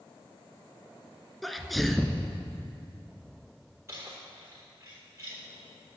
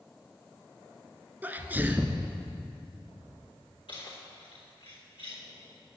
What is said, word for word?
(no speech)